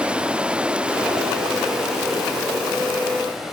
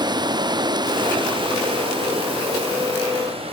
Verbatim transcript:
(no speech)